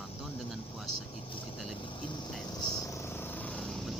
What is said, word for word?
Ramadan dengan puasa itu kita lebih intens